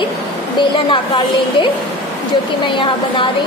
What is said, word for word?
बेलन आकार लेंगे जो कि मैं यहाँ बना रही